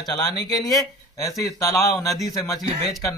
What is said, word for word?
चलाने के लिए ऐसी तालाब नदी से मछली बेच कर